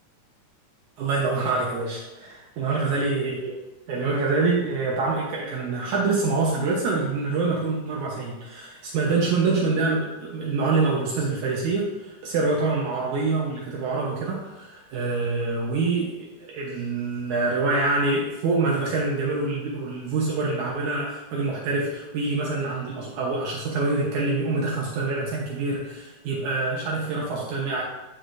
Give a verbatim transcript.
الله ينور عليك يا باشا. الإمام الغزالي الإمام الغزالي آه، اتعمل ك- كان حد لسه معاصر دلوقتي، لسه من الرواية مكتوب من أربع سنين، اسمها دانشمان. دانشمان ده المعلم أو الأستاذ بالفارسية، بس هي رواية طبعا عربية واللي كتبها عربي وكده. آه، والرواية يعني فوق ما تتخيل من جمال، وال- والفويس اوفر اللي عاملها راجل محترف، ويجي مثلا عند الأص- او الشخصيات لما يجي يتكلم يقوم يدخل صوت المية انسان كبير، يبقى مش عارف يرفع صوت المية